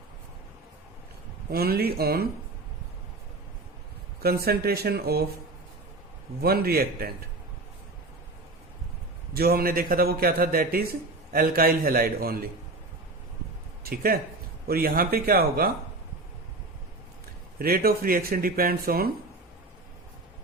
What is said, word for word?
only on concentration of one reactant. जो हमने देखा था वो क्या था, that is alkyl halide only, ठीक है। और यहां पे क्या होगा, rate of reaction depends on